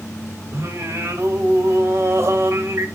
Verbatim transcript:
(no speech)